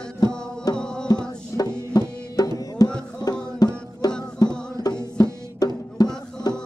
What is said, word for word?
(no speech)